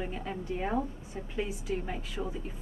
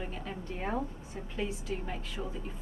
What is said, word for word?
at M D L, so please do make sure that you